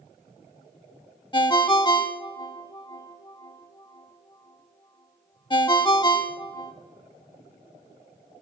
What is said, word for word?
(no speech)